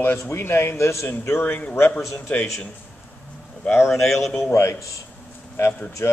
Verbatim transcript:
As we name this enduring representation of our inalienable rights after Judge